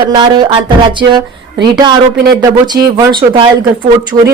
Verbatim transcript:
કરનાર આંતરરાજ્ય રીઢા આરોપીને દબોચી વણ શોધાયેલ ગરફોડ ચોરી